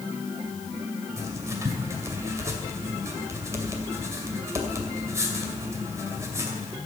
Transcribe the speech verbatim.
(no speech)